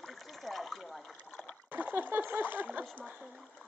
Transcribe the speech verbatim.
This is a, I feel like English muffin.